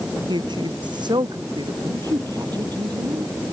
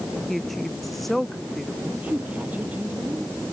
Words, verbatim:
He's, he's so confused.